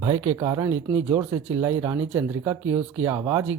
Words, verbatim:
भय के कारण इतनी जोर से चिल्लाई रानी चंद्रिका कि उसकी आवाज़ ही